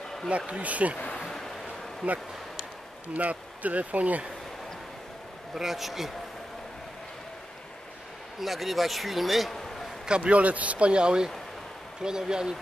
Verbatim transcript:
na kliszy, na, na telefonie brać i nagrywać filmy. Kabriolet wspaniały, klonowiani